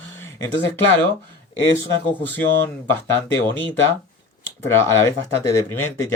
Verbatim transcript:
Entonces, claro, es una conjunción bastante bonita, pero a la vez bastante deprimente,